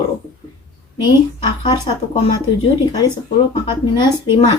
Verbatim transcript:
Nih, akar satu koma tujuh dikali sepuluh pangkat minus lima.